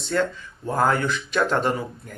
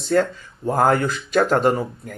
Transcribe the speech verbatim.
ವಾಯುಶ್ಚ ತದನುಜ್ಞಯ